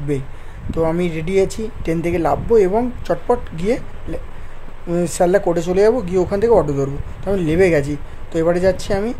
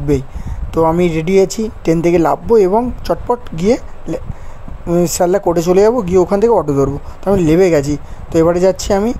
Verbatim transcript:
তো আমি রেডি আছি, ট্রেন থেকে নামবো এবং চটপট গিয়ে স্যারলা কোর্টে চলে যাবো, গিয়ে ওখান থেকে অটো ধরবো। তো আমি নেমে গেছি, তো এবারে যাচ্ছি আমি